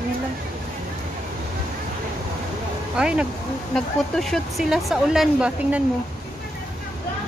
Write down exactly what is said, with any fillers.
Ay, nag nag-photoshoot sila sa ulan ba? Tingnan mo.